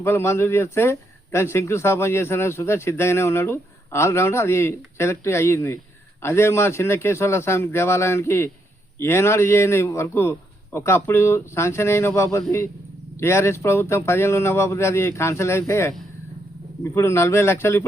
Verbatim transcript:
రూపాయలు మంజూరు చేస్తే దాన్ని శంకుస్థాపన చేసానని సుధా సిద్ధంగానే ఉన్నాడు. ఆల్రౌండ్ అది సెలెక్ట్ అయ్యింది. అదే మా చిన్న కేశవల స్వామి దేవాలయానికి ఏనాడు చేయని వరకు ఒక అప్పుడు శాంక్షన్ అయిన బాబుది టీఆర్ఎస్ ప్రభుత్వం పదిహేను ఉన్న బాబుది అది క్యాన్సిల్ అయితే ఇప్పుడు నలభై లక్షలు